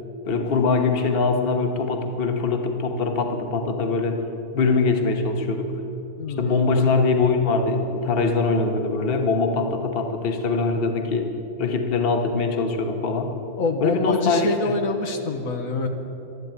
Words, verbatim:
Böyle kurbağa gibi şeyin ağzına böyle top atıp böyle fırlatıp topları patlatıp patlata böyle bölümü geçmeye çalışıyorduk. İşte Hmm. bombacılar diye bir oyun vardı. Tarayıcılar oynanıyordu böyle. Bomba patlata patlata işte böyle haritadaki rakiplerini alt etmeye çalışıyorduk falan. O Böyle bir bombacı nostalji şeyini işte. oynamıştım ben, evet.